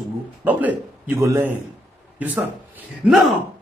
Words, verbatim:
Don't play. You go learn. You understand? Now,